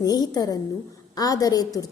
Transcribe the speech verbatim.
ಸ್ನೇಹಿತರನ್ನು, ಆದರೆ ತುರ್ತು